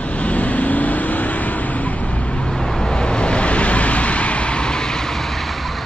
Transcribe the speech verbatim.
(no speech)